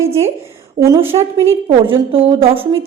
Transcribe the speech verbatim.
যে উনষাট মিনিট পর্যন্ত দশমিক